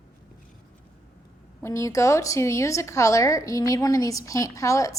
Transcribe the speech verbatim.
When you go to use a color, you need one of these paint palettes